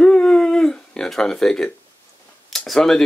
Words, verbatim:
you know, trying to fake it. So what I'm gonna do